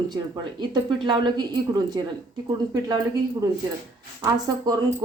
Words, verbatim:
चिरपळ, इथं पीठ लावलं की इकडून चिरल, तिकडून पीठ लावलं की इकडून चिरल, असं करून